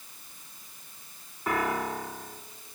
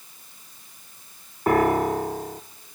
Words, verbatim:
(no speech)